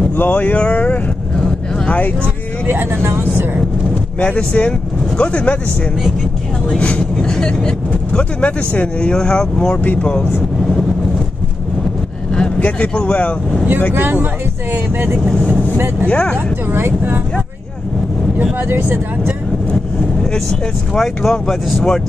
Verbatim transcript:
lawyer, no, no, I T, be an announcer, medicine. Go to medicine. Megan Kelly. Go to medicine. You'll help more people. Um, Get people well. Your Make grandma well. is a medic, med, yeah. doctor, right? Uh, yeah, yeah. Your mother is a doctor. It's it's quite long, but it's worth.